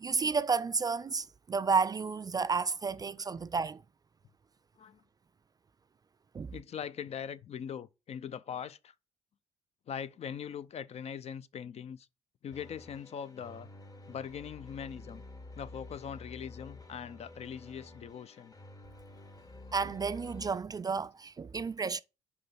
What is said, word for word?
You see the concerns, the values, the aesthetics of the time. It's like a direct window into the past. Like when you look at Renaissance paintings, you get a sense of the bargaining humanism, the focus on realism and the religious devotion. And then you jump to the impression.